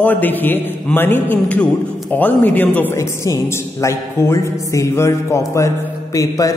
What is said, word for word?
और देखिए money include all mediums of exchange like gold, silver, copper, paper,